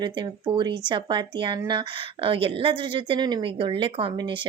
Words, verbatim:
ಇರುತ್ತೆ. ಪೂರಿ, ಚಪಾತಿ, ಅನ್ನ ಎಲ್ಲದ್ರ ಜೊತೆನೂ ನಿಮಗೆ ಒಳ್ಳೆ ಕಾಂಬಿನೇಷನ್